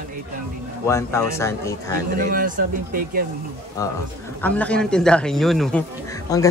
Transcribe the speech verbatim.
one thousand eight hundred. Hindi mo naman sabing fake yan. Oo. Ang laki ng tindahan nyo, no? Ang